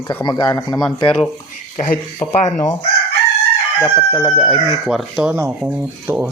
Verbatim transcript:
kakamag-anak naman, pero kahit papano dapat talaga ay may kwarto, no, kung tuos.